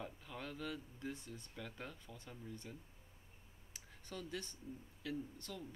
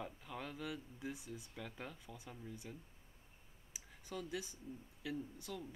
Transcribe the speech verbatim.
But however, this is better for some reason. So this in so